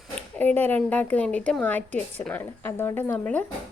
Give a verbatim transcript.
ഇവിടെ രണ്ടാൾക്ക് വേണ്ടിയിട്ട് മാറ്റി വെച്ചതാണ്. അതുകൊണ്ട് നമ്മൾ